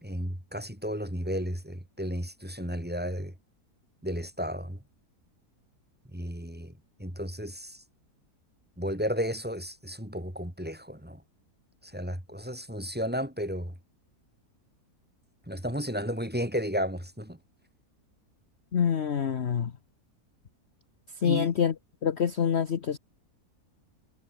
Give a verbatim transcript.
en casi todos los niveles de, de la institucionalidad de, del Estado, ¿no? Y entonces volver de eso es, es un poco complejo, ¿no? O sea, las cosas funcionan, pero no están funcionando muy bien, que digamos, ¿no? Mm, sí, Y entiendo. Creo que es una situación.